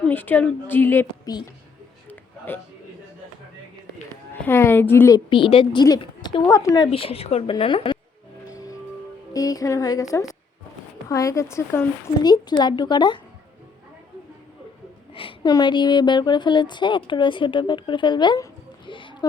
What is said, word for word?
মিষ্টি আলু জিলেপি, হ্যাঁ জিলেপি, এটা জিলেপি, কেউ আপনারা বিশ্বাস করবেন না না। এইখানে হয়ে গেছে হয়ে গেছে কমপ্লিট লাড্ডু করা। আমার বের করে ফেলেছে, একটা রয়েছে ওটা বের করে ফেলবে।